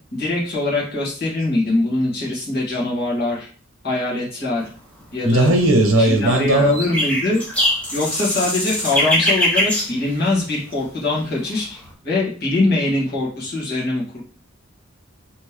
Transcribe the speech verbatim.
direkt olarak gösterir miydin? Bunun içerisinde canavarlar, hayaletler ya da hayır, hayır, ben yer alır mıydı? Yoksa sadece kavramsal olarak bilinmez bir korkudan kaçış ve bilinmeyenin korkusu üzerine mi kur?